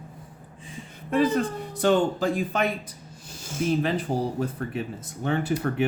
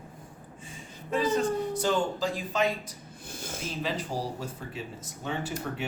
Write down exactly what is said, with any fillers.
But it's just so. But you fight being vengeful with forgiveness. Learn to forgive.